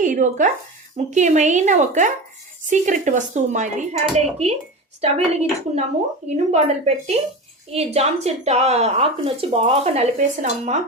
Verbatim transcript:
ఇది ఒక ముఖ్యమైన ఒక సీక్రెట్ వస్తువు మాది. హ్యాండేకి స్టవ్ వెలిగించుకున్నాము, ఇనుము బాండలు పెట్టి ఈ జామ చెట్టు ఆకును వచ్చి బాగా నలిపేసినమ్మ.